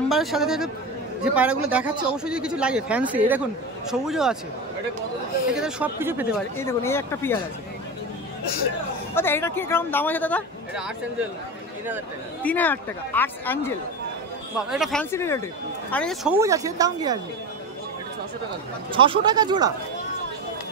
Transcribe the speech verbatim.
নাম্বারের সাথে সাথে যে পায়রাগুলো দেখাচ্ছে অবশ্যই যদি কিছু লাগে ফ্যান্সি, এই দেখুন সবুজও আছে, এক্ষেত্রে সব কিছু পেতে পারে। এই দেখুন এই একটা পিয়ার আছে দাদা, এটা কি কেমন দাম আছে দাদা? তিন হাজার টাকা আর্টস অ্যাঞ্জেল, বাবা এটা ফ্যান্সি রিলেটেড। আর এই সবুজ আছে এর দাম কি আছে? ছশো টাকা জোড়া।